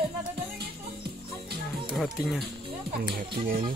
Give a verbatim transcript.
Itu hatinya. Ini hatinya ini.